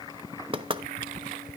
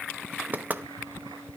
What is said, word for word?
(no speech)